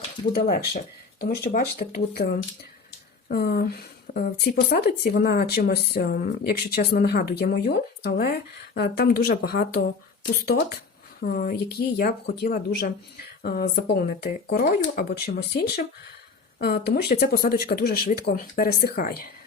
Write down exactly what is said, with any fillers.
буде легше. Тому що, бачите, тут в цій посадочці вона чимось, якщо чесно, нагадує мою, але там дуже багато пустот, які я б хотіла дуже заповнити корою або чимось іншим, тому що ця посадочка дуже швидко пересихає.